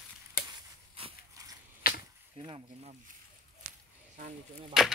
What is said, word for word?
Thế nào một cái mâm san đi chỗ này bảo